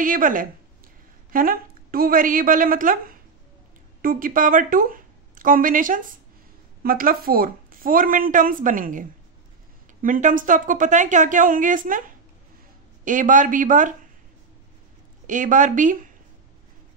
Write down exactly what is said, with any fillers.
Variable है है ना, टू वेरिएबल है मतलब टू की पावर टू कॉम्बिनेशंस मतलब फोर, फोर मिन टर्म्स बनेंगे। मिन टर्म्स तो आपको पता है क्या क्या होंगे इसमें, ए बार बी बार, ए बार बी,